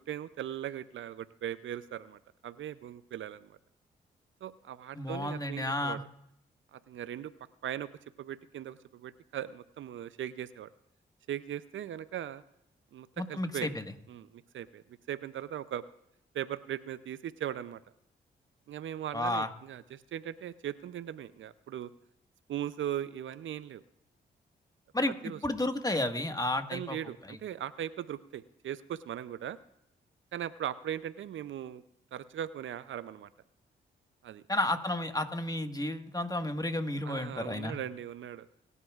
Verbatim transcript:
చుట్టేమో తెల్లగా ఇట్లా ఒకటి పే పేరుస్తారనమాట. అవే బొంగు పిల్లలనమాట. సో, ఆ వాటితోని అతను బావుందండి. ఏం ఆ! చేసేవాడు, అతనింగ రెండు పక్ పైన ఒక చిప్ప పెట్టి, కింద ఒక చిప్ప పెట్టి క మొత్తం షేక్ చేసేవాడు. షేక్ చేస్తే గనక మొత్తం మొత్తం మిక్స్ కలిసిపోయేది. అయిపోయేది. హ్మ్. మిక్స్ అయిపోయేది. మిక్స్ అయిపోయిన తర్వాత ఒక పేపర్ ప్లేట్ మీద తీసి ఇచ్చేవాడనమాట. ఇంగ మేము అలానే ఆ! ఇంగ జస్ట్ ఏంటంటే చేత్తోని తినడమే. ఇంగ అప్పుడు స్పూన్స్ ఇవన్నీ ఏం లేవు. మరి ప్రతిరోజు ఇప్పుడు దొరుకుతాయా అవి? ఆ అతను టైప్ ఆఫ్ లేడు. అంటే ఆ టైప్‌లో దొరుకుతాయి. చేసుకోవచ్చు మనం గూడా. కానీ అప్పుడు అప్పుడేంటంటే మేము తరచుగా కొనే ఆహారం అన్నమాట అది. కానీ అతను మీ అతను మీ జీవితాంతం ఆ మెమరీగా ఆ! మిగిలిపోయి ఉంటారు ఆయన. ఉన్నాడండి. ఉన్నాడు.